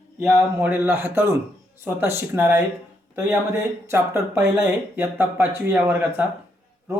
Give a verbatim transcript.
या मॉडेलला हाताळून स्वतः शिकणार आहेत। तर यामध्ये चॅप्टर पहिला आहे इयत्ता पाचवी या वर्गाचा